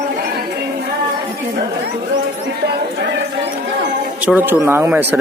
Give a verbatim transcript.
చూడొచ్చు నాగమేశ్వరి